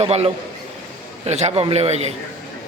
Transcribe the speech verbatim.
પાલો એટલે છાપામાં લેવાઈ જાય.